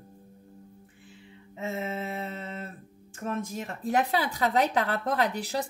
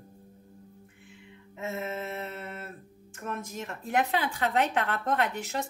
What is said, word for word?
Euh, comment dire, il a fait un travail par rapport à des choses